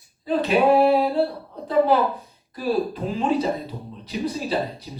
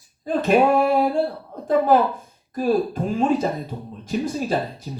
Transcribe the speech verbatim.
개는 어떤 뭐 그 동물이잖아요. 동물. 짐승이잖아요. 짐승.